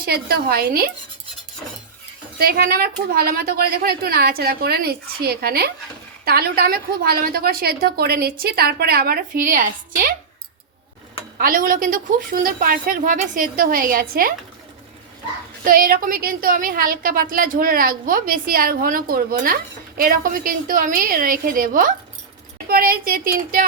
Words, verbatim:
সেদ্ধ হয়নি। তো এখানে আমার খুব ভালো মতো করে দেখুন একটু নাড়াচাড়া করে নিচ্ছি। এখানে তো আলুটা আমি খুব ভালো মতো করে সেদ্ধ করে নিচ্ছি, তারপরে আবারও ফিরে আসছে। আলুগুলো কিন্তু খুব সুন্দর পারফেক্টভাবে সেদ্ধ হয়ে গেছে। তো এরকমই কিন্তু আমি হালকা পাতলা ঝোল রাখবো, বেশি আর ঘন করব না, এরকমই কিন্তু আমি রেখে দেব। এরপরে যে তিনটা